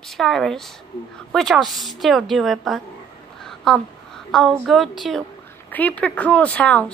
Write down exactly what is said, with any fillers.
subscribers, which I'll still do it, but um, I'll go to Creeper Cool's house.